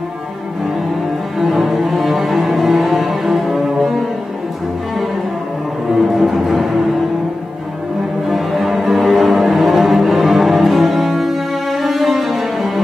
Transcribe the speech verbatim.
(no speech)